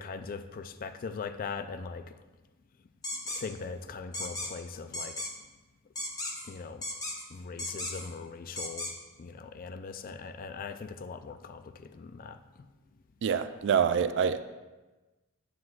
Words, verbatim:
kinds of perspectives like that and like think that it's coming from a place of like, you know, racism or racial, you know, animus, and, and I think it's a lot more complicated than that. Yeah, no, I, I